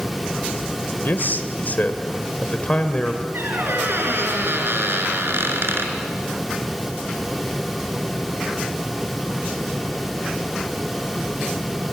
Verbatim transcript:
Yes, he said. At the time they were...